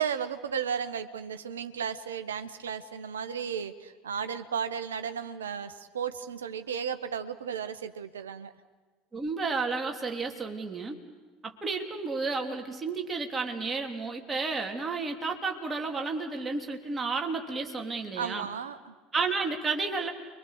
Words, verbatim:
வகுப்புகள் வேறங்க. இப்போ இந்த ஸ்விம்மிங் கிளாஸு, டான்ஸ் கிளாஸ் இந்த மாதிரி ஆடல், பாடல், நடனம், அ ஸ்போர்ட்ஸ்ன்னு சொல்லிட்டு ஏகப்பட்ட வகுப்புகள் வேற சேர்த்து விட்டுர்றாங்க. ரொம்ப அழகா சரியா சொன்னீங்க. அப்படி இருக்கும்போது அவங்களுக்கு சிந்திக்கிறதுக்கான நேரமோ இப்ப நான் என் தாத்தா கூடலாம் வளர்ந்தது இல்லன்னு சொல்லிட்டு நான் ஆரம்பத்திலேயே சொன்னேன் இல்லையா? ஆமா. ஆனா இந்த கதைகள்லாம்